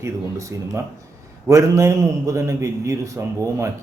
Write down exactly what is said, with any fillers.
ചെയ്തുകൊണ്ട് സിനിമ വരുന്നതിന് മുമ്പ് തന്നെ വലിയൊരു സംഭവമാക്കി